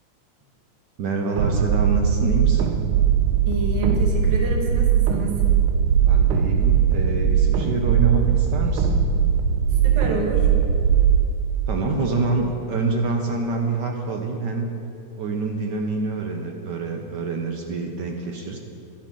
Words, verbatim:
Merhabalar Selam, nasılsın, iyi misin? İyiyim, teşekkür ederim. Siz nasılsınız? Ben de iyiyim. Ee, isim şehir oynamak ister misin? Süper olur. Tamam, o zaman önce ben senden bir harf alayım. Hem oyunun dinamiğini öğrenir, öğre- öğreniriz, bir denkleşiriz.